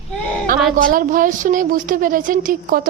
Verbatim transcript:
আমার গলার ভয়েস শুনে বুঝতে পেরেছেন ঠিক কত